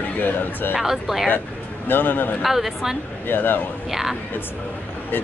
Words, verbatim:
pretty good, I would say. That was Blair. That, no, no, no, no, no. Oh, this one? Yeah, that one. Yeah. It's